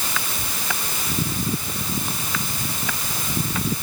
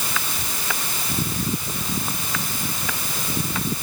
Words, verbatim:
(no speech)